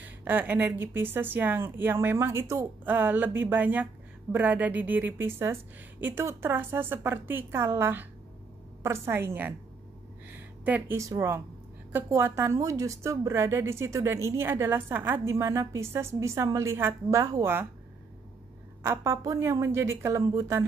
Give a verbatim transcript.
uh, energi Pisces yang yang memang itu uh, lebih banyak berada di diri Pisces, itu terasa seperti kalah persaingan. That is wrong. Kekuatanmu justru berada di situ, dan ini adalah saat dimana Pisces bisa melihat bahwa apapun yang menjadi kelembutan